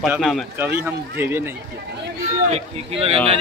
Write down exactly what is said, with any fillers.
पटना में कभी हम भेजे नहीं किए।